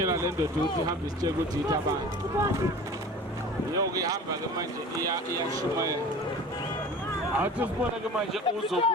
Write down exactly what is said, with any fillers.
lendo tuthi hamba isitsheke ukuthi yithi abantu yonke ihamba ke manje iya iyashumela athi sibona ke manje uzo